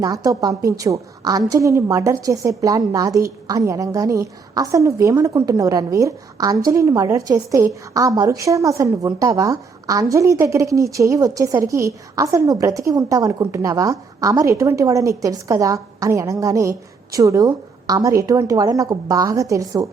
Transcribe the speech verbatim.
నాతో పంపించు, అంజలిని మర్డర్ చేసే ప్లాన్ నాది అని అనగానే, అసలు నువ్వేమనుకుంటున్నావు రణ్వీర్? అంజలిని మర్డర్ చేస్తే ఆ మరుక్షణం అసలు నువ్వు ఉంటావా? అంజలి దగ్గరికి నీ చెయ్యి వచ్చేసరికి అసలు నువ్వు బ్రతికి ఉంటావనుకుంటున్నావా? అమర్ ఎటువంటి వాడో నీకు తెలుసు కదా అని అనగానే, చూడు, అమర్ ఎటువంటి వాడో నాకు బాగా తెలుసు.